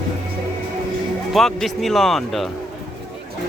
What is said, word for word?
Park Disneyland.